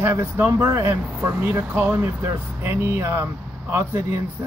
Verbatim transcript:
have his number, and for me to call him if there's any um, odds and ends